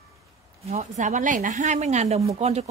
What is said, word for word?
Đó, giá bán lẻ là hai mươi ngàn đồng một con cho